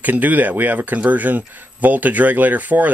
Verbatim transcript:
can do that. We have a conversion voltage regulator for that.